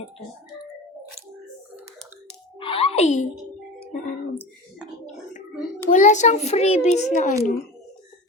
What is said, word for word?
Hi! Na ano? Wala siyang freebies na ano.